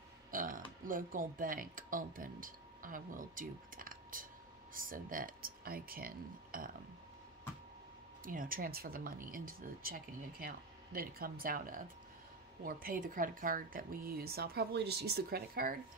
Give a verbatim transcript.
uh, local bank opened, I will do that so that I can, um, you know, transfer the money into the checking account that it comes out of, or pay the credit card that we use. I'll probably just use the credit card